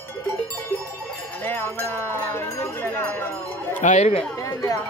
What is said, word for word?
ஆ இருக்கு